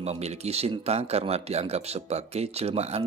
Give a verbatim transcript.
memiliki sinta karena dianggap sebagai jelmaan